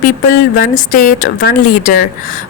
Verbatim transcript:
people, one state, one leader.